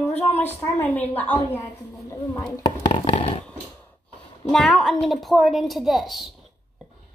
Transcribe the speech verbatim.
There was how much time I made. Oh yeah, never mind. Now I'm gonna pour it into this.